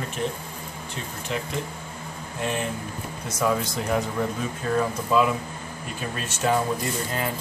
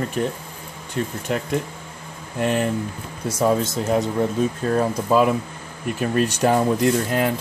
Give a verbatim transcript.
tourniquet to protect it, and this obviously has a red loop here on the bottom. You can reach down with either hand